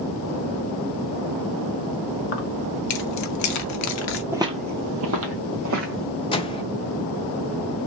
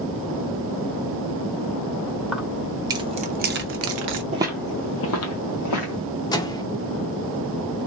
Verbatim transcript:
(no speech)